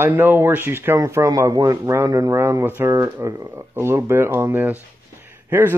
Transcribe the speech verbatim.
I know where she's coming from. I went round and round with her a, a little bit on this. Here's